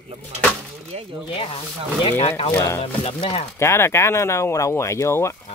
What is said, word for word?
Lụm mà mua vé vô. Mua vé hả? Mua vé cá câu rồi mình lụm đấy ha. Cá là cá nó đâu đâu ngoài vô á.